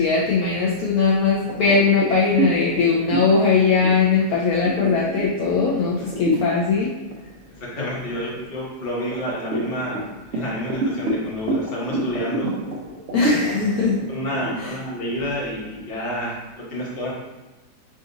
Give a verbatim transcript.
Te imaginas tú nada más ver una página de, de una hoja y ya en el parcial acordarte de todo, ¿no? Pues qué fácil. Exactamente, yo, yo lo vi en la, la misma, en la misma situación de cuando estábamos estudiando una, una leída y ya lo tienes todo